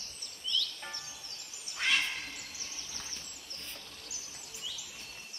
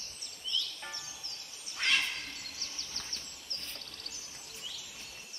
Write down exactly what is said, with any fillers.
(no speech)